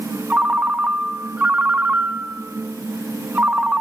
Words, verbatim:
(no speech)